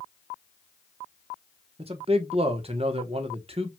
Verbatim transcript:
It's a big blow to know that one of the two